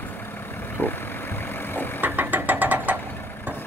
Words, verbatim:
そう